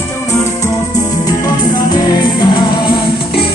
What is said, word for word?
(no speech)